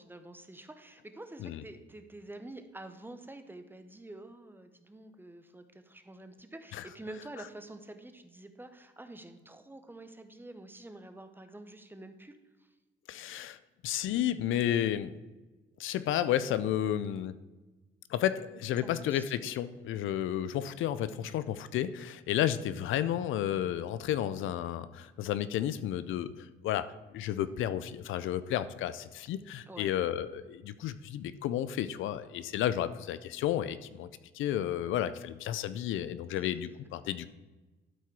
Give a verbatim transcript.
finalement ses choix. Mais comment ça se fait que Mmh. tes tes tes amis avant ça, ils t'avaient pas dit: «Oh, heu, dis donc, heu, faudrait peut-être changer un petit peu» et puis même toi, leur façon de s'habiller, tu te disais pas: «Ah mais j'aime trop comment ils s'habillaient, moi aussi j'aimerais avoir par exemple juste le même pull»? Si, mais je sais pas, ouais, ça me, mmh, en fait, j'avais Ça pas cette réflexion. Je je m'en foutais, en fait, franchement, je m'en foutais et là, j'étais vraiment, heu, rentré dans un dans un mécanisme de, voilà, je veux plaire aux filles, enfin, je veux plaire, en tout cas, à cette fille et ouais. heu et du coup, je me suis dit: «Beh, comment on fait?» Tu vois? Et c'est là que je leur ai posé la question et qu'ils m'ont expliqué, heu, voilà, qu'il fallait bien s'habiller et donc j'avais, du coup, par déduc